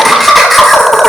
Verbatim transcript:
(no speech)